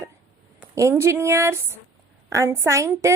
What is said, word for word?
engineers and scientists